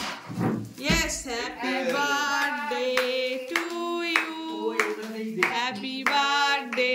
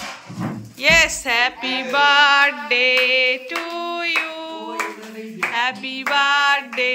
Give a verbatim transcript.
Yes, happy birthday to you. Happy birthday.